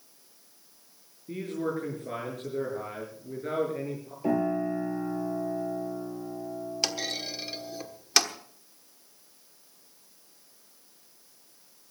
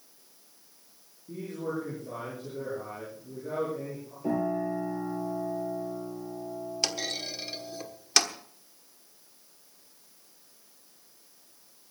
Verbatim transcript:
These were confined to their hive without any pollen.